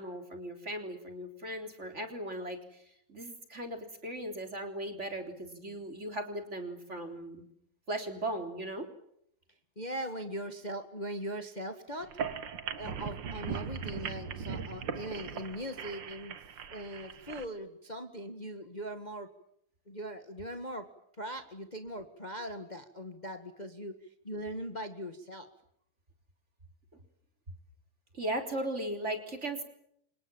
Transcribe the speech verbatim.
from your family, from your friends, for everyone. Like this kind of experiences are way better because you you have lived them from flesh and bone, you know? Yeah, when you're self when you're self-taught uh, of, on everything, like so, uh, even in music, in uh, food, something you you are more you are you are more proud. You take more pride of that of that because you you learn it by yourself. Yeah, totally. Like you can